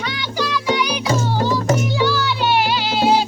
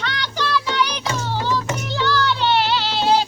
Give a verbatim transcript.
हात नाही डुबिला रे